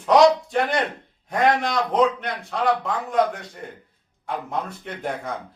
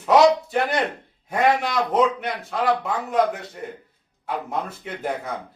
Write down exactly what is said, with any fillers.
সব চ্যানেল হ্যাঁ না ভোট নেন সারা বাংলাদেশে আর মানুষকে দেখান